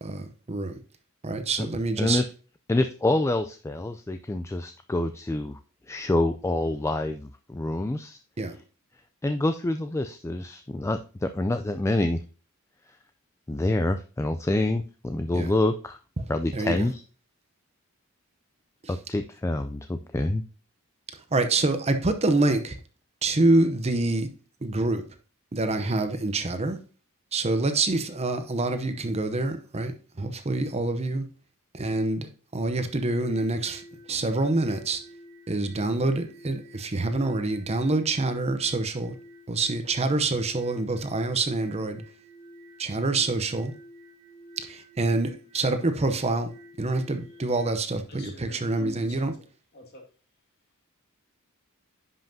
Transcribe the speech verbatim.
uh, room. All right, so let me just... And if, and if all else fails, they can just go to show all live rooms. Yeah. And go through the list. There's not, there are not that many there, I don't think. Let me go yeah. look. Probably there ten. Update found. Okay. All right, so I put the link to the group that I have in Chatter. So let's see if uh, a lot of you can go there, right? Hopefully all of you. And all you have to do in the next several minutes is download it. If you haven't already, download Chatter Social. We'll see it, Chatter Social in both iOS and Android. Chatter Social. And set up your profile. You don't have to do all that stuff, put your picture and everything. You don't.